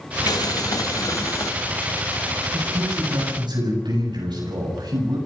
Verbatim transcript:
It makes it not considered dangerous at all. He would